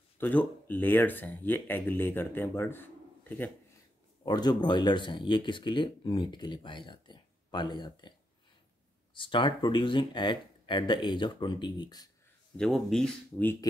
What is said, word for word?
तो जो लेयर्स हैं ये एग ले करते हैं बर्ड्स, ठीक है, और जो ब्रॉयलर्स हैं ये किसके लिए, मीट के लिए पाए जाते हैं, पाले जाते हैं। Start producing egg at the age of twenty weeks, जब वो बीस वीक